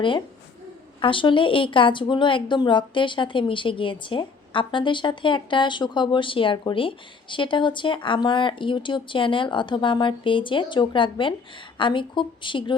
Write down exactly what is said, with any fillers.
করে আসলে এই কাজগুলো একদম রক্তের সাথে মিশে গিয়েছে। আপনাদের সাথে একটা সুখবর শেয়ার করি, সেটা হচ্ছে আমার ইউটিউব চ্যানেল অথবা আমার পেজে চোখ রাখবেন। আমি খুব শীঘ্রই